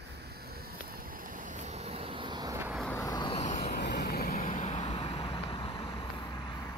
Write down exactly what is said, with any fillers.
(no speech)